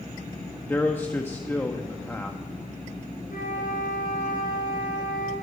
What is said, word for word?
Darrow stood still in the path.